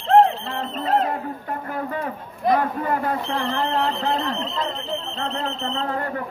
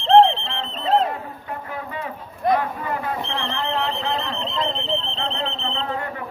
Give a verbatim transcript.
masih ada bintang logo, masih ada cahaya dari